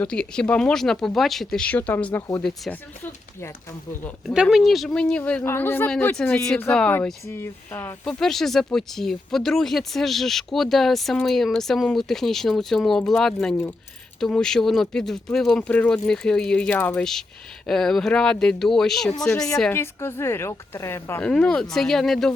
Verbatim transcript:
От хіба можна побачити, що там знаходиться? сімсот п'ять там було. Да мені ж, мені, а, мене, ну, мене це не цікавить. По-перше, запотів. По-друге, це ж шкода самим, самому технічному цьому обладнанню, тому що воно під впливом природних явищ, гради, дощ, ну, це може, все. Може, якийсь козирьок треба. Ну, це я не до